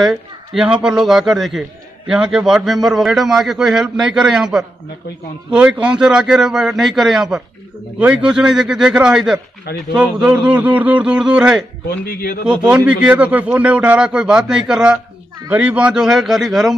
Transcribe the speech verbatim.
यहाँ पर लोग आकर देखे, यहाँ के वार्ड मेंबर मैडम आके कोई हेल्प नहीं करे, यहाँ पर कोई कोई काउंसलर आके नहीं करे, यहाँ पर कोई कुछ नहीं देख, देख रहा है। इधर तो दूर दूर दूर दूर दूर दूर है। फोन भी किए तो फोन भी किए तो कोई फोन नहीं उठा रहा, कोई बात नहीं कर रहा। गरीब जो है गरीब घरों